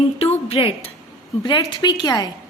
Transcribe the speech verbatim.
Into breadth. Breath भी क्या है?